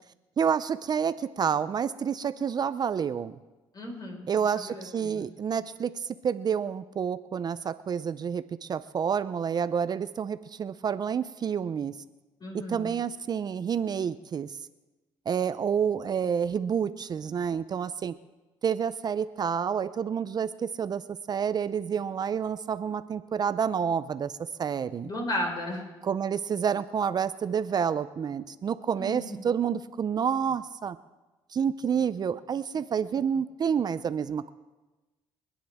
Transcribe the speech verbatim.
Eu acho que aí é que tá, o mais triste é que já valeu. Uhum, Eu acho valeu sim. que Netflix se perdeu um pouco nessa coisa de repetir a fórmula, e agora eles estão repetindo fórmula em filmes. E também, Uhum. assim, remakes, eh, ou, eh, reboots, né, então, assim, teve a série tal, aí todo mundo já esqueceu dessa série, aí eles iam lá e lançavam uma temporada nova dessa série. Do nada. Como eles fizeram com Arrested Development. No começo Uhum. todo mundo ficou: "Nossa, que incrível!", aí você vai ver, não tem mais a mesma co